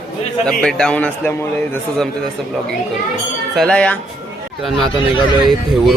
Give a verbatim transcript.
तब्येत डाऊन असल्यामुळे जसं जमते तसं ब्लॉगिंग करतो. चला या मित्रांनो, आता निघालोय थेऊर